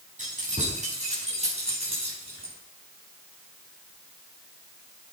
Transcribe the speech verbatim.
(no speech)